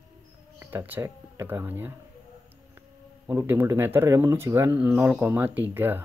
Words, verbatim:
Kita cek tegangannya. Untuk di multimeter dia menunjukkan nol koma tiga.